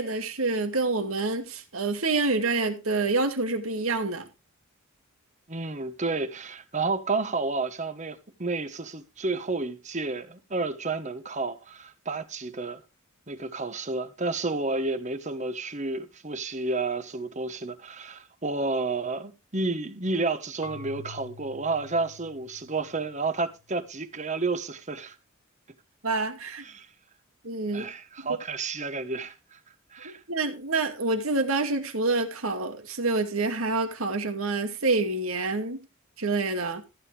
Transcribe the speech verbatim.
的是跟我们呃非英语专业的要求是不一样的。嗯，对，然后刚好我好像那那一次是最后一届二专能考八级的那个考试了，但是我也没怎么去复习呀、什么东西的，我意意料之中的没有考过，我好像是五十多分，然后他要及格要六十分，哇，嗯，唉，好可惜啊，感觉。那那我记得当时除了考四六级，还要考什么 C 语言之类的。